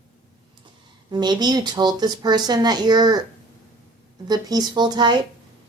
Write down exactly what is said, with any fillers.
Maybe you told this person that you're the peaceful type,